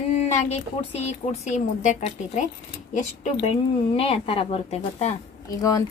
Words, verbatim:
ಚೆನ್ನಾಗಿ ಕೂಡಿಸಿ ಕೂಡಿಸಿ ಮುದ್ದೆ ಕಟ್ಟಿದ್ರೆ ಎಷ್ಟು ಬೆಣ್ಣೆ ಥರ ಬರುತ್ತೆ ಗೊತ್ತಾ. ಈಗ ಒಂದು